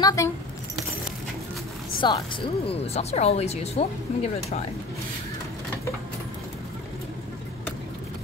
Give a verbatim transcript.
Nothing. Socks. Ooh, socks are always useful. Let me give it a try.